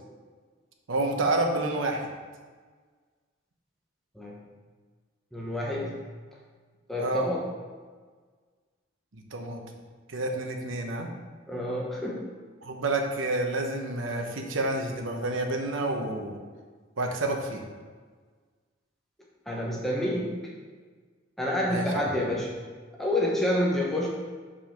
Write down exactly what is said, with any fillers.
هو متعرب بلون واحد. طيب، لون واحد. طيب، اه، طماطم. الطماطم. كده اتنين اتنين ها. اه. خد بالك، آه، لازم آه، في تشالنج تبقى ثانية بينا و... وهكسبك فيه. انا مستنيك. انا قد ماشي. التحدي يا باشا. اول تشالنج اخش.